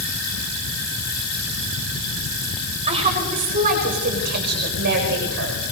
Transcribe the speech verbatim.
I haven't the slightest intention of marrying her.